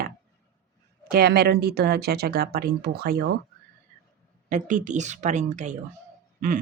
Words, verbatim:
Kaya meron dito nagtsatsaga pa rin po kayo. Nagtitiis pa rin kayo. Mm.